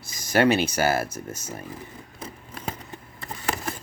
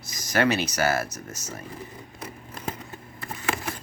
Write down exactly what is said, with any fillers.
So many sides of this thing.